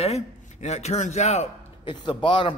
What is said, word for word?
Okay? And it turns out it's the bottom